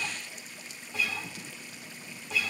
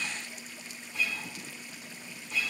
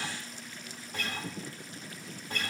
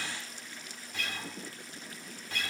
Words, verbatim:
(no speech)